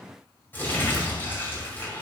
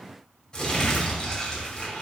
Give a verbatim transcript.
(no speech)